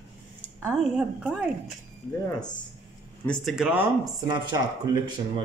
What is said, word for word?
Ah, you have card. Yes. Instagram, Snapchat collection.